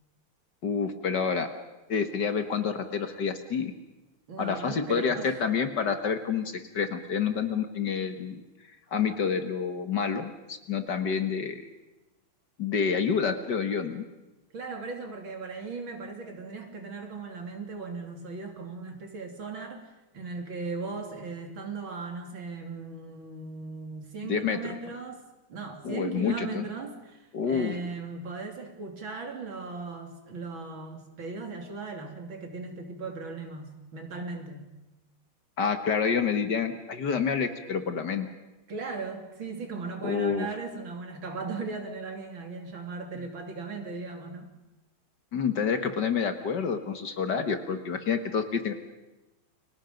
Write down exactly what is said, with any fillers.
Uf, pero ahora eh, sería ver cuántos rateros hay así. Ahora, Mm, fácil ok, podría ser pues. también para saber cómo se expresan, o sea, ya no tanto en el ámbito de lo malo, sino también de, de ayuda, creo yo, ¿no? Claro, por eso, porque por ahí me parece que tendrías que tener como en la mente o en los oídos como una especie de sonar en el que vos, eh, estando a, no sé, mm, cien Diez metros. kilómetros, no, cien Uy, mucho, entonces. kilómetros, Uf, eh, podés escuchar los, los pedidos de ayuda de la gente que tiene este tipo de problemas mentalmente. ah, claro, ellos me dirían, ayúdame, Alex, pero por la mente. Claro, sí, sí, como no pueden hablar, Uf, es una buena escapatoria tener a alguien a quien llamar telepáticamente, digamos, ¿no? mm, tendré que ponerme de acuerdo con sus horarios, porque imagina que todos piensen,